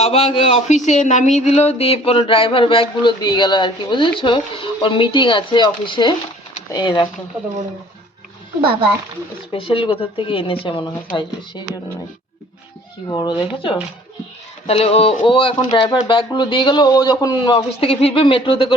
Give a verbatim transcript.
বাবা অফিসে নামিয়ে দিল, দিয়ে পরে ড্রাইভার ব্যাগগুলো দিয়ে গেল আর কি, বুঝেছো? ওর মিটিং আছে অফিসে। এই দেখো কত বড় বাবা, স্পেশালি কোথা থেকে এনেছে মনে হয় সাইজ, সেই জন্যই কি বড় দেখেছো। তাহলে ও ও এখন ড্রাইভার ব্যাগগুলো দিয়ে গেল, ও যখন অফিস থেকে ফিরবে মেট্রোতে